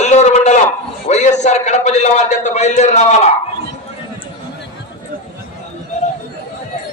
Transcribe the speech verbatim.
నెల్లూరు మండలం వైఎస్ఆర్ కడప జిల్లా వారి జత బయలుదేరి రావాలా.